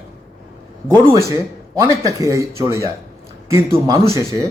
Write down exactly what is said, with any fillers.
গরু এসে অনেকটা খেয়ে চলে যায়, কিন্তু মানুষ এসে